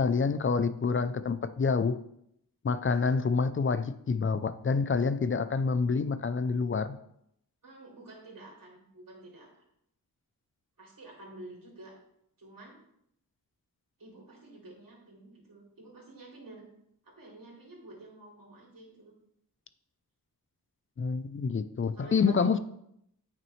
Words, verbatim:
Kalian kalau liburan ke tempat jauh, makanan rumah tuh wajib dibawa dan kalian tidak akan membeli makanan di luar. Hmm, bukan tidak akan, bukan tidak akan. Pasti akan beli juga. Cuman ibu pasti juga nyiapin gitu loh. Ibu pasti nyiapin dan apa ya, nyiapinnya buat yang mau-mau aja gitu loh. Hmm, gitu. Tapi Kalau ibu emang kamu